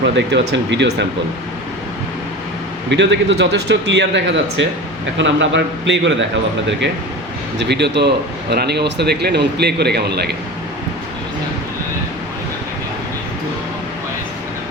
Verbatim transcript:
আপনারা দেখতে পাচ্ছেন ভিডিও স্যাম্পল। ভিডিওতে কিন্তু যথেষ্ট ক্লিয়ার দেখা যাচ্ছে। এখন আমরা আবার প্লে করে দেখাবো আপনাদেরকে যে ভিডিও তো রানিং অবস্থা দেখলেন এবং প্লে করে কেমন লাগে।